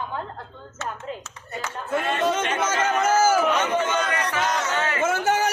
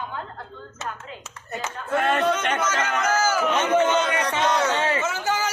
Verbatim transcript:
कमल अतुल झांबरे यांना